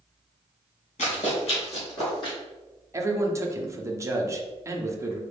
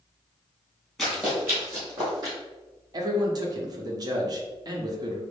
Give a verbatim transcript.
Everyone took him for the judge, and with good